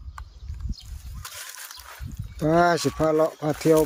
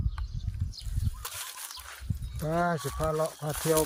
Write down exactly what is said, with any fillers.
ก็สิพาเลาะพาเที่ยว